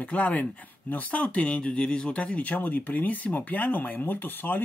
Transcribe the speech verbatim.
McLaren non sta ottenendo dei risultati diciamo di primissimo piano, ma è molto solido.